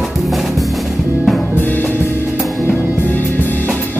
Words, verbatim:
(no speech)